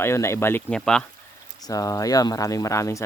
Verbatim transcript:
Ayun, naibalik niya pa. So, ayun, maraming maraming